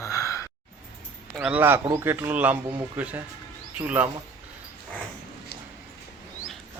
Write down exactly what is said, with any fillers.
લાકડું કેટલું લાંબુ મૂક્યું છે ચૂલામાં.